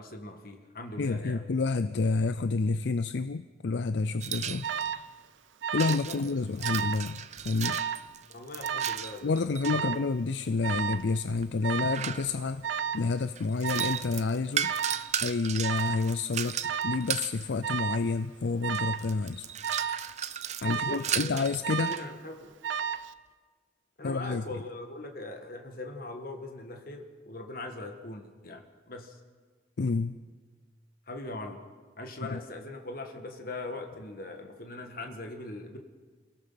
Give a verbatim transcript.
يصدمك فيه، عنده ايوه ايوه، مساحة. كل واحد آه، ياخد اللي فيه نصيبه، كل واحد هيشوف رزقه، كل واحد مكتوب له رزقه الحمد لله. فاهمني؟ والله الحمد لله. برضه خلي في علمك ربنا ما بيديش اللي اللي بيسعى. انت لو لقيت بتسعى لهدف معين انت عايزه، هي هيوصل لك ليه، بس في وقت معين هو برضه ربنا عايزه. يعني بالظبط، انت عايز كده، احنا احنا انا هو عايز معاك كده. والله، بقول لك احنا سايبينها على الله، وباذن الله خير، واللي ربنا عايزه هيكون يعني. بس امم حبيبي يا معلم، معلش بقى انا هستأذنك والله، عشان بس ده وقت ال- المفروض ان انا انزل اجيب البيت